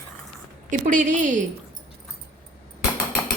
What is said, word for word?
ఇప్పుడు ఇది